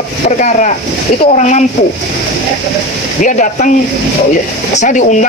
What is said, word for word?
perkara itu orang mampu. Dia datang, saya diundang